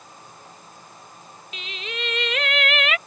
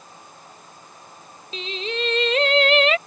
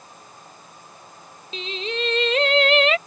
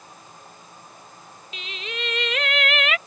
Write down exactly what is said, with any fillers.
(no speech)